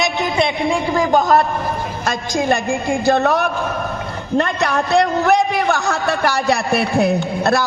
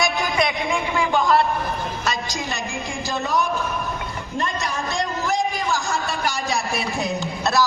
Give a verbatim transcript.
की टेक्निक भी बहुत अच्छी लगी कि जो लोग न चाहते हुए भी वहां तक आ जाते थे।